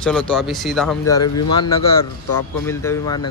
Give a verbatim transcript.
चलो तो अभी सीधा हम जा रहे हैं विमान नगर, तो आपको मिलते हैं विमान नगर।